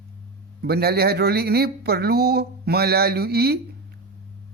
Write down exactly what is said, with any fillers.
Bendali hidrolik ini perlu melalui